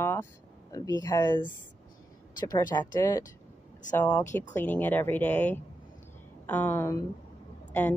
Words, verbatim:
off because to protect it. So I'll keep cleaning it every day. Um, and